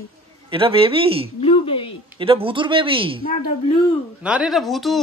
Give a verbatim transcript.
এটা baby blue baby এটা ভুতুর baby না এটা ব্লু না রে এটা ভুতুর